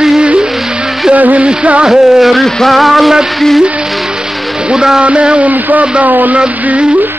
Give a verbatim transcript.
शहंशाह रिसालत की खुदा ने उनको दौलत दी।